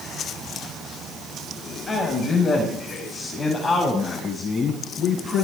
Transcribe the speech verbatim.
And in that case, in our magazine, we print